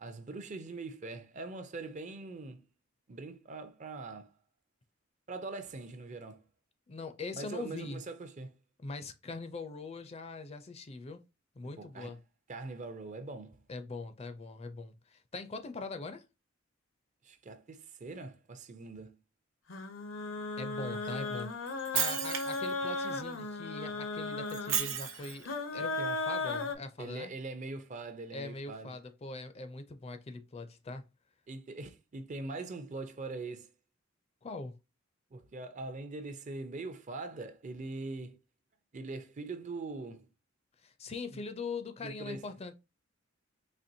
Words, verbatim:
As Bruxas de Mayfair. É uma série bem. bem pra, pra, pra adolescente no geral. Não, esse eu Mas eu, não mas eu vi, comecei a curtir. mas Carnival Row eu já, já assisti, viu? Muito Pô, Car- boa. Carnival Row é bom. É bom, tá? É bom, é bom. Tá em qual temporada agora? Acho que é a terceira ou a segunda. É bom, tá? É bom. A- a- aquele plotzinho de que a- aquele detetive ele já foi. Era o quê? Uma fada? É a fada, Ele, é- né? ele é meio fada, ele é É meio meio fada. fada. Pô, é, é muito bom aquele plot, tá? E, te- e tem mais um plot fora esse. Qual? Porque a- além dele ser meio fada, ele, ele é filho do, Sim, filho do, do do carinha lá pres- importante.